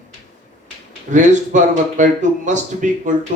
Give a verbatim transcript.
raised power one by two must be equal to